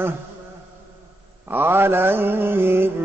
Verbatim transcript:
عَلَيْهِمْ